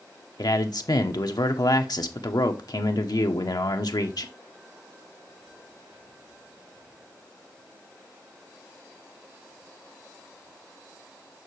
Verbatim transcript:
It added spin to his vertical axis, but the rope came into view within arm's reach.